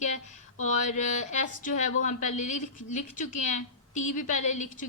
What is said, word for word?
है। और एस जो है वो हम पहले लिख लिख चुके हैं, टी भी पहले लिख चुके